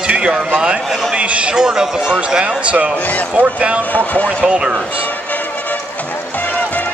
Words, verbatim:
two-yard line. It'll be short of the first down, so fourth down for Corinth Holders.